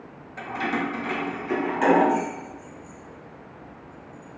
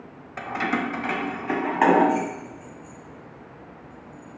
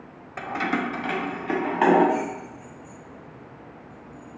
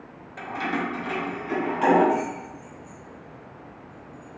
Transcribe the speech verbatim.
(no speech)